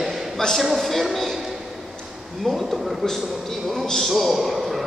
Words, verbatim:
Ma siamo fermi molto per questo motivo, non solo